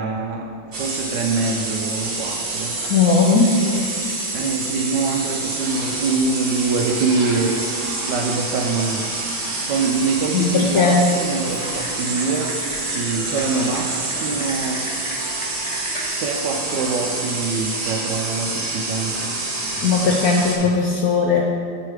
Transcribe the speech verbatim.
forse tre e mezzo, quattro. No. Eh sì, no, anche perché sono due, quindi la devo fare con nei conti perché c'erano massimo tre quattro voti sopra la settimana. Ma perché anche il professore